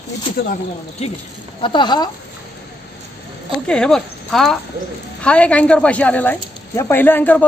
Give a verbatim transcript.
मी तिथं दाखवतो. ठीक आहे. आता हा ओके हे बघ, हा हा एक अँकर पाशी आलेला आहे. या पहिल्या अँकर